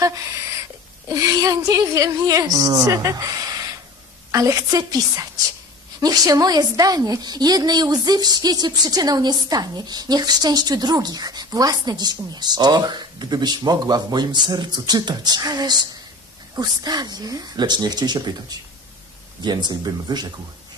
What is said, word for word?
Ja nie wiem jeszcze. O. Ale chcę pisać. Niech się moje zdanie jednej łzy w świecie przyczyną nie stanie. Niech w szczęściu drugich własne dziś umieszczę. Och, gdybyś mogła w moim sercu czytać. Ależ, Gustawie... Lecz nie chciej się pytać. Więcej bym wyrzekł,